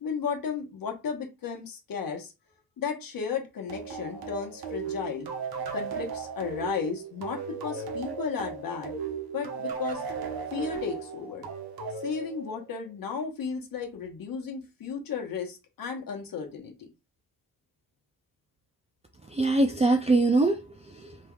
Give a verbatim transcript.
When water, water becomes scarce, that shared connection turns fragile. Conflicts arise not because people are bad, but because fear takes over. Saving water now feels like reducing future risk and uncertainty. Yeah, exactly, you know.